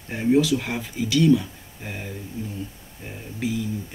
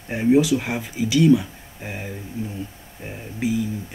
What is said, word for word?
Uh, we also have edema, uh, you know, uh, being